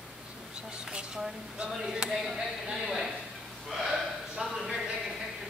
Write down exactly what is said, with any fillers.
Just recording. Somebody here taking pictures anyway. What? Someone here taking pictures.